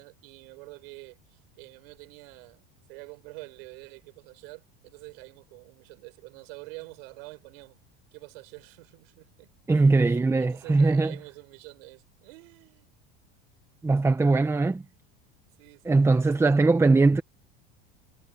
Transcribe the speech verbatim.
y me acuerdo que eh, mi amigo tenía, se había comprado el D V D de ¿Qué pasó ayer? Entonces la vimos como un millón de veces. Cuando nos aburríamos agarrábamos y poníamos ¿Qué pasó ayer? Increíble. Entonces la vimos un millón de veces. Bastante bueno, ¿eh? Sí, sí. Entonces las tengo pendientes.